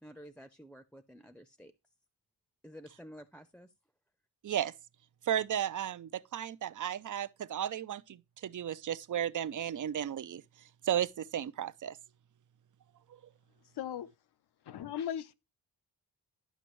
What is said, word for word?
notaries that you work with in other states? Is it a similar process? Yes. For the um, the client that I have, because all they want you to do is just swear them in and then leave. So it's the same process. So how much